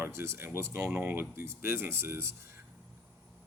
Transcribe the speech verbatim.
charges and what's going on with these businesses,